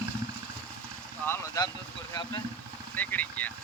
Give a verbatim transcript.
હાલો જામજોધપુર થી આપણે નીકળી ગયા.